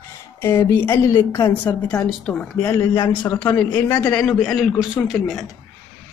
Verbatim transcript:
آه بيقلل الكانسر بتاع الاستومك، بيقلل يعني سرطان المعده لانه بيقلل جرثومه المعده.